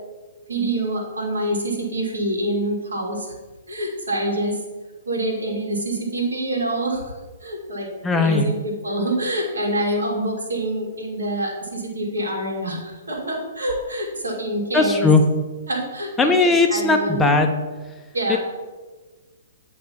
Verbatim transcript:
video on my C C T V in house. So I just put it in the C C T V, you know, like Right. crazy people, and I'm unboxing in the C C T V area. So in That's case, true. I mean, it's not I'm, bad. yeah,